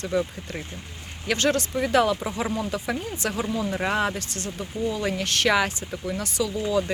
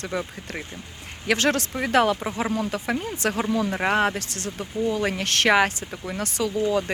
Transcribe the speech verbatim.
себе обхитрити. Я вже розповідала про гормон дофамін, це гормон радості, задоволення, щастя, такої насолоди.